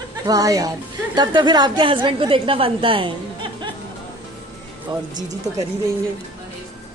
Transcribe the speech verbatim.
वाह यार, तब तो फिर आपके हस्बैंड को देखना बनता है। और जीजी तो कर ही रही है।